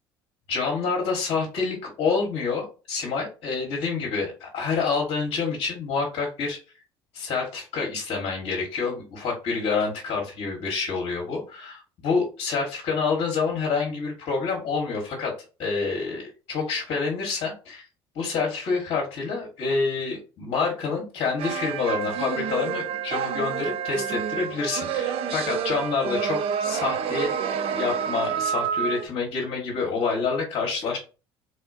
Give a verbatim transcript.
Camlarda sahtelik olmuyor Simay. Eee, dediğim gibi her aldığın cam için muhakkak bir sertifika istemen gerekiyor. Ufak bir garanti kartı gibi bir şey oluyor bu. Bu sertifikanı aldığın zaman herhangi bir problem olmuyor. Fakat eee, çok şüphelenirsen bu sertifika kartıyla eee, markanın kendi firmalarına, fabrikalarına camı gönderip test ettirebilirsin. Fakat camlarda çok sahte yapma, sahte üretime girme gibi olaylarla karşılaş